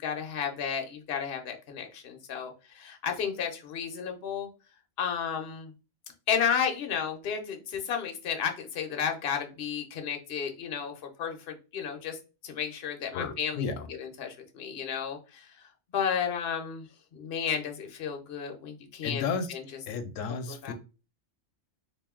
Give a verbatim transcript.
got to have that you've got to have that connection. So I think that's reasonable. Um and I, you know, there to, to some extent I could say that I've got to be connected, you know, for per for, you know, just to make sure that my Or family can yeah. get in touch with me, you know. But um man, does it feel good when you It can does and just it talk does feel without